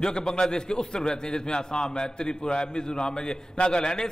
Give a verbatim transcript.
जो कि बांग्लादेश के उस तरफ रहते हैं, जिसमें आसाम है, त्रिपुरा है, मिजोरम है, ये नागालैंड है,